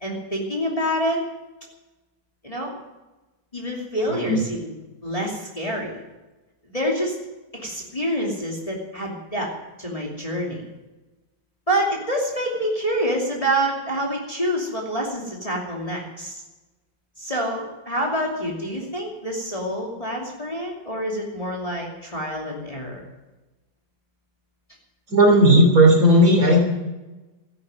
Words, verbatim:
And thinking about it, you know, even failures Mm-hmm. seem less scary. They're just experiences that add depth to my journey. But it does make me curious about how we choose what lessons to tackle next. So, how about you? Do you think the soul plans for it, or is it more like trial and error? For me personally, I